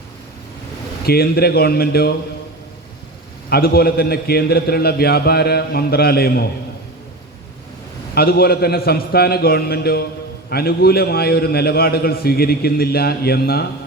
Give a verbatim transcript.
കേന്ദ്ര ഗവൺമെൻറ്റോ അതുപോലെ തന്നെ കേന്ദ്രത്തിലുള്ള വ്യാപാര മന്ത്രാലയമോ അതുപോലെ തന്നെ സംസ്ഥാന ഗവൺമെൻറ്റോ അനുകൂലമായ ഒരു നിലപാടുകൾ സ്വീകരിക്കുന്നില്ല എന്ന